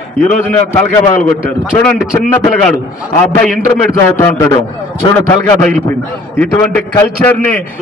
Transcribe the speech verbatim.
ఈ రోజు నేను తలకాయ పగలు కొట్టారు. చూడండి, చిన్న పిల్లగాడు, ఆ అబ్బాయి ఇంటర్మీడియట్ చదువుతూ ఉంటాడు, చూడండి తలకాయ పగిలిపోయింది. ఇటువంటి కల్చర్ని